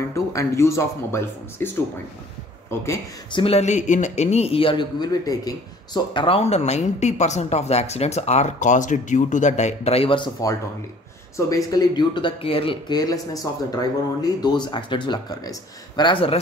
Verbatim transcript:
point two and use of mobile phones is two point one. Okay. Similarly, in any year you will be taking, so around ninety percent of the accidents are caused due to the driver's fault only. So basically due to the care carelessness of the driver only, those accidents will occur, guys. Whereas the rest